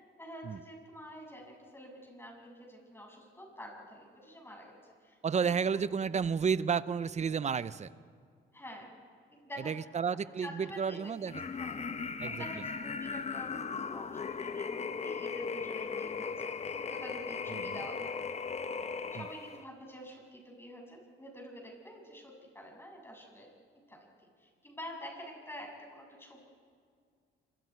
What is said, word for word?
দেখা যাচ্ছে হুম। যে একটু মারাই যায়। একটা সেলিব্রিটির নাম লিখে যে কিনা অসুস্থ তার কথা লিখবে যে সে মারা গেছে। অথবা দেখা গেল যে কোন একটা মুভি বা কোন একটা সিরিজে মারা গেছে। হ্যাঁ, ই দেখা এটা কি যাচ্ছে তারা হচ্ছে ক্লিক বেইট করার সাবটাইটেল জন্য লেখে দেখে হ্যাঁ, দেখা এক্সাক্টলি। যাচ্ছে মুভির একটা গুরুত্বপূর্ণ অংশ যেটা এই এদের দুই জনের বিয়ে হয়েছে। তো তাদেরকে হুম। ছবি দেওয়া হলো। হুম। সবাই কিন্তু ভাববে যে সত্যিই তো বিয়ে হয়েছে। ভেতরে ঢুকে দেখবে যে সত্যিকারের না। এটা আসলে মিথ্যামিথ্যি। কিংবা দেখেন একটা একটা কোন একটা ছবি